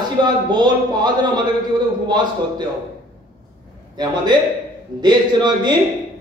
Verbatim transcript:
আশীর্বাদ বল পাওয়ার জন্য আমাদেরকে কি করতে উপবাস করতে হবে। আমাদের দেশ যেন একদিন